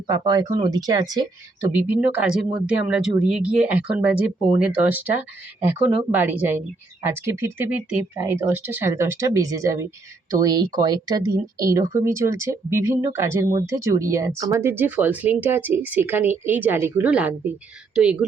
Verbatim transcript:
পাপা এখন ওদিকে আছে। তো বিভিন্ন কাজের মধ্যে আমরা জড়িয়ে গিয়ে এখন বাজে পৌনে দশটা, এখনও বাড়ি যায়নি। আজকে ফিরতে ফিরতে প্রায় দশটা সাড়ে দশটা বেজে যাবে। তো এই কয়েকটা দিন এই রকমই চলছে, বিভিন্ন কাজের মধ্যে জড়িয়ে আছে। আমাদের যে ফলস লিংটা আছে সেখানে এই জালিগুলো লাগবে, তো এগুলো